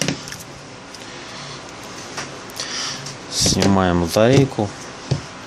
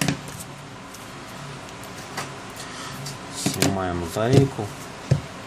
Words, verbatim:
Снимаем лотерейку.